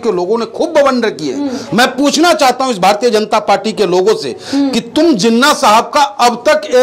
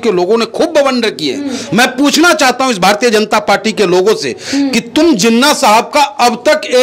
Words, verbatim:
के लोगों ने खूब बवंडर किए। मैं पूछना चाहता हूं इस भारतीय जनता पार्टी के लोगों से कि तुम जिन्ना साहब का अब तक